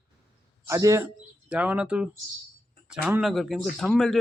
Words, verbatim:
આજે જવાના તો જામનગર, કેમ કે થંબનેલ